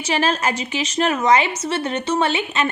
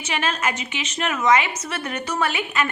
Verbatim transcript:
channel Educational Vibes with Ritu Malik, and